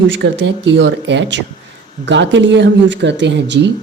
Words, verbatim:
use करते हैं के और एच, गा के लिए हम यूज करते हैं जी,